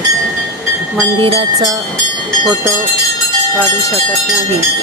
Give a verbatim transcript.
मंदिराचा फोटो काढू शकत नाही.